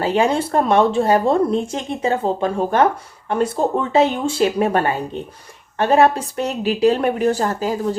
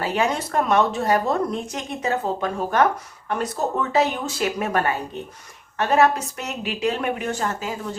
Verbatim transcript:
यानी इसका माउथ जो है वो नीचे की तरफ ओपन होगा। हम इसको उल्टा यू शेप में बनाएंगे। अगर आप इस पर एक डिटेल में वीडियो चाहते हैं तो मुझे